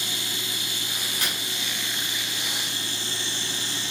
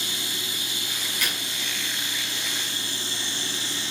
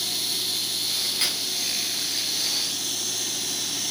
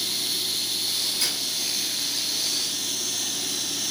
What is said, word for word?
(no speech)